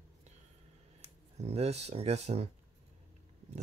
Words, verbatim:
And this, I'm guessing